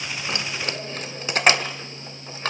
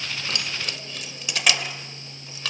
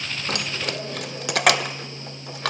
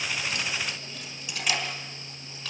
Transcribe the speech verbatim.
(no speech)